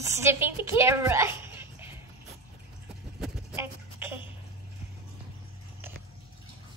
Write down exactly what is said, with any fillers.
sniffing the camera. Okay.